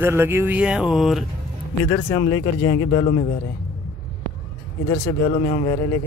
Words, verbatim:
इधर लगी हुई है और इधर से हम लेकर जाएंगे बैलों में बहरे। इधर से बैलों में हम बहरे लेकर